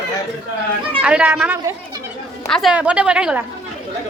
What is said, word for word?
আর এটা মামা আছে বড় বড় কাহিনী গলা